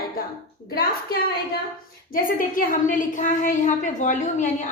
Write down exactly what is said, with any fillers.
आएगा, ग्राफ क्या आएगा, जैसे देखिए हमने लिखा है यहाँ पे वॉल्यूम यानी